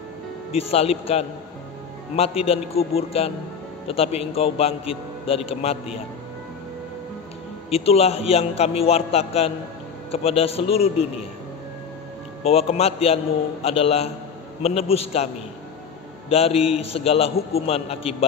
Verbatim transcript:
disalibkan, mati dan dikuburkan, tetapi Engkau bangkit dari kematian. Itulah yang kami wartakan kepada seluruh dunia, bahwa kematian-Mu adalah menebus kami dari segala hukuman akibat